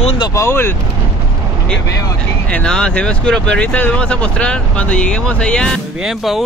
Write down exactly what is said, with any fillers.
Mundo, Paul. Me veo aquí. Eh, no, se ve oscuro, pero ahorita les vamos a mostrar cuando lleguemos allá. Muy bien, Paul.